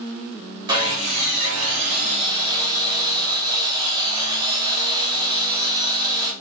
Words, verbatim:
(no speech)